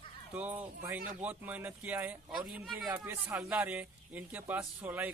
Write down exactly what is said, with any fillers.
तो भाई ने बहुत मेहनत किया है और इनके यहाँ पे सालदार है, इनके पास सोलह